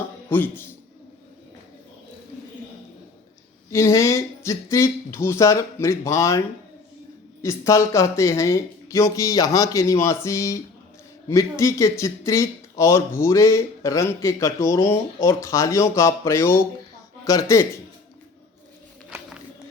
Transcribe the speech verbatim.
हुई थी। इन्हें चित्रित धूसर मृदभांड स्थल कहते हैं क्योंकि यहाँ के निवासी मिट्टी के चित्रित और भूरे रंग के कटोरों और थालियों का प्रयोग करते थे।